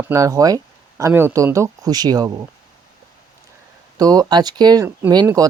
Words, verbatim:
আপনার হয় আমি অত্যন্ত খুশি হব। তো আজকের মেন কথা